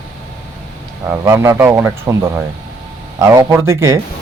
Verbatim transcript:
আর রান্নাটাও অনেক সুন্দর হয়। আর অপরদিকে